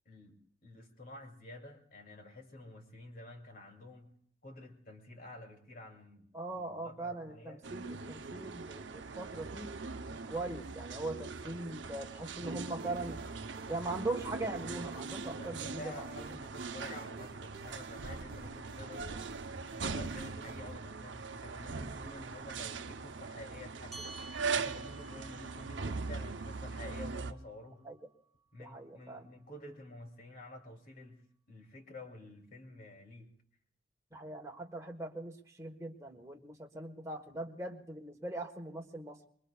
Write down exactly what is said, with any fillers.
ال- الاصطناع الزيادة. يعني أنا بحس إن الممثلين زمان كان عندهم قدرة تمثيل أعلى بكتير عن اه اه الفترة فعلا الحالية. التمثيل التمثيل الفترة دي كويس، يعني هو تمثيل تحس ان هم فعلا يعني ما عندهمش حاجة يعملوها، ما عندهمش افكار أنت جديدة، ما فاهم، أنت عندهمش. كنت بتتفرج على المسرح بتاع زمان، أنت ما كنتش تقدر تقدر تعمل أي أرض صناعي. أنا بشوف إن هما لو في قصة حقيقية اتحكت، كانوا ممكن تقول دي فعلا القصة الحقيقية اللي هما صوروها. حاجة دي من حقيقة من فعلا. من قدرة الممثلين على توصيل الف- الفكرة والفيلم ليك. دي حقيقة، أنا حتى بحب أفلام يوسف الشريف جدا والمسلسلات بتاعته، ده بجد بالنسبة لي أحسن ممثل مصري.